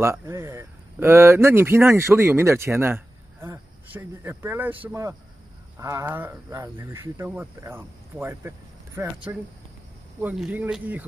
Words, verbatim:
了。哎，呃，那你平常你手里有没有点钱呢？啊，手里本来什么啊啊，有些东西啊不爱的，反正我领了以后。